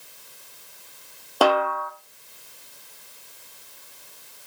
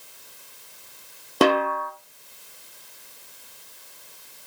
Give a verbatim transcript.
(no speech)